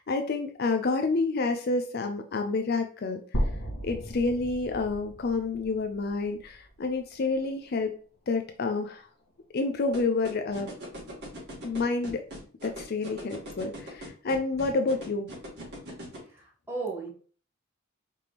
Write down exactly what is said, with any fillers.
I think uh, gardening has a, some a miracle. It's really uh, calm your mind, and it's really help that uh, improve your uh, mind. That's really helpful. And what about you? Oh,